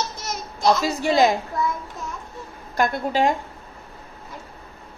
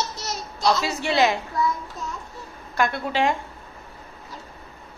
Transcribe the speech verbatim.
Office गेलाय. काका कुठे आहे?